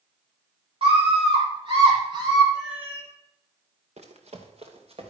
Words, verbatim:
(no speech)